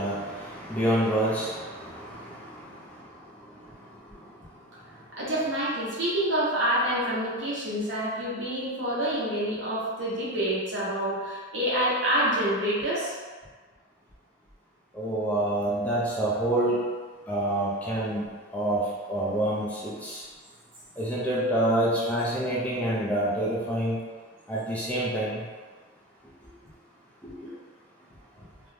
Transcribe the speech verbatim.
beyond words. Uh, Definitely. Speaking of art and communications, have you been following any of the debates about A I art generators? Oh, uh, that's a whole uh, can of uh, worms. It's isn't it? Uh, it's fascinating and uh, terrifying at the same time.